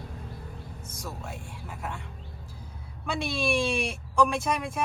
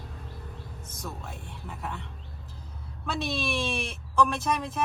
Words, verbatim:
สวยนะคะมันนี่โอ้ไม่ใช่ไม่ใช่